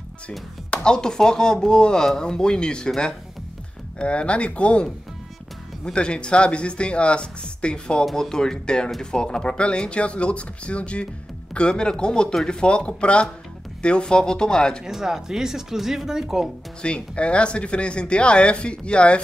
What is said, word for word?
Sim. Autofoco é, uma boa, é um bom início, né? É, na Nikon, muita gente sabe, existem as que têm motor interno de foco na própria lente e as outras que precisam de câmera com motor de foco para ter o foco automático. Exato, e isso é exclusivo da Nikon. Sim, é essa a diferença entre A F e A F